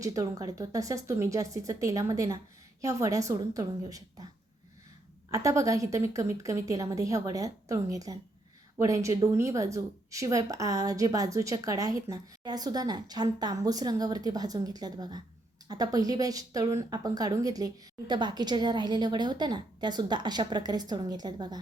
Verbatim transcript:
जी तळून काढतो तसंच तुम्ही जास्तीचं तेलामध्ये ना ह्या वड्या सोडून तळून घेऊ शकता। आता बघा इथं मी कमीत कमी तेलामध्ये ह्या वड्या तळून घेतल्या। वड्यांचे दोन्ही बाजू शिवाय जे बाजूच्या कडा आहेत ना त्यासुद्धा ना छान तांबूस रंगावरती भाजून घेतल्यात बघा। आता पहिली बॅच तळून आपण काढून घेतली, तर बाकीच्या ज्या राहिलेल्या वड्या होत्या ना त्यासुद्धा अशा प्रकारेच तळून घेतल्यात बघा।